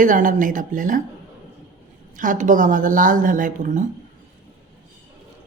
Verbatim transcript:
जाणार नाहीत आपल्याला. हात बघा माझा लाल झाला आहे पूर्ण.